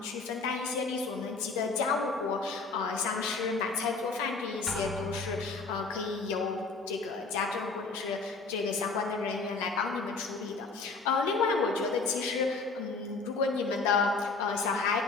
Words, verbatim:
去分担一些力所能及的家务活，呃，像是买菜做饭这一些都是呃可以由这个家政或者是这个相关的人员来帮你们处理的。呃，另外我觉得其实，嗯，如果你们的呃小孩